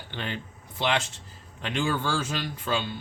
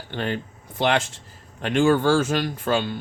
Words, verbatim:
and I flashed a newer version from